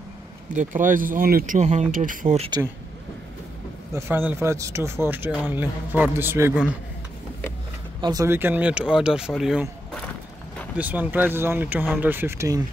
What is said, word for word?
The price is only two hundred forty. The final price is two hundred forty only for this wagon. Also we can make order for you. This one price is only two hundred fifteen.